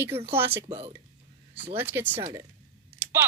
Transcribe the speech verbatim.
Maker Classic mode. So let's get started.